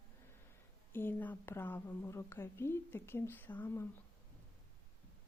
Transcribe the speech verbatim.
І на правому рукаві таким самим